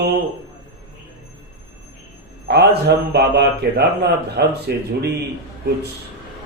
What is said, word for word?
तो आज हम बाबा केदारनाथ धाम से जुड़ी कुछ